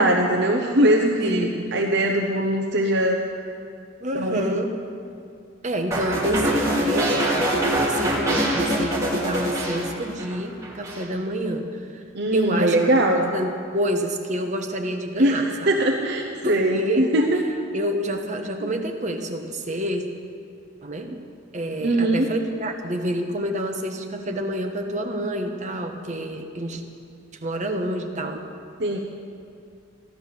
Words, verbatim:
Entendeu? Mesmo que a ideia do bolo não esteja tão. Uhum. É, então eu pensei em fazer uma cesta de café da manhã. Eu Hum, é acho que legal. são coisas que eu gostaria de ganhar, sabe? Sei. Porque eu já, fa- já comentei com ele sobre cesta, né? É, até falei Uhum. que ah, tu deveria encomendar uma cesta de café da manhã para tua mãe e tal, porque a gente, a gente mora longe e tal. Sim.